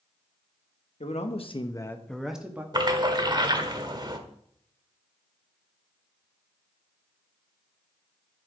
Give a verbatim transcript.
It would almost seem that arrested by